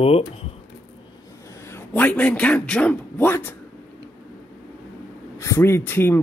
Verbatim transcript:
Oh. White man can't jump. What? Free team